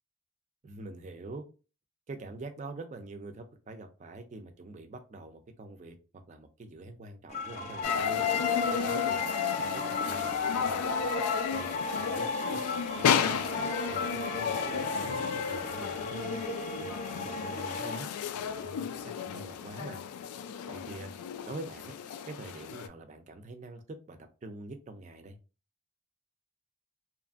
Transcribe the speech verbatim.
Mình hiểu. Cái cảm giác đó rất là nhiều người gặp phải gặp phải khi mà chuẩn bị bắt đầu một cái công việc hoặc là một cái dự án quan trọng với bản thân bạn luôn. Nói về quá nè. Vậy thì, à, đối với bạn á, cái thời điểm nào là bạn cảm thấy năng suất và tập trung nhất trong ngày đây?